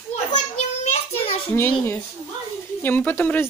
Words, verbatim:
Вот не вместе наши. Не, не. Не, мы потом разделим.